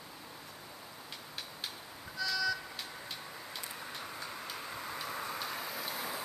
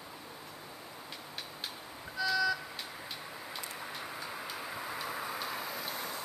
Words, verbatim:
(no speech)